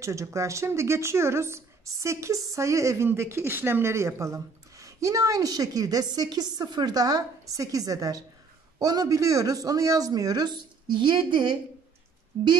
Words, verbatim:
Çocuklar şimdi geçiyoruz. sekiz sayı evindeki işlemleri yapalım. Yine aynı şekilde sekiz sıfır daha sekiz eder. Onu biliyoruz. Onu yazmıyoruz. yedi, bir